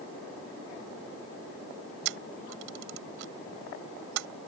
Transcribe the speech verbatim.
(no speech)